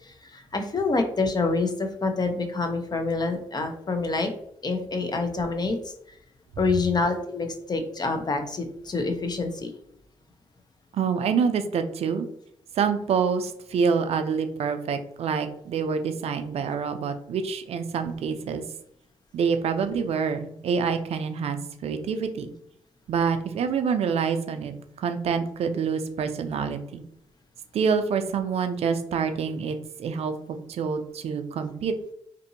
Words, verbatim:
I feel like there's a risk of content becoming formula, uh, formulaic if A I dominates. Originality makes take a backseat to efficiency. Um, I noticed that too. Some posts feel oddly perfect, like they were designed by a robot, which in some cases they probably were. A I can enhance creativity. But if everyone relies on it, content could lose personality. Still, for someone just starting, it's a helpful tool to compete.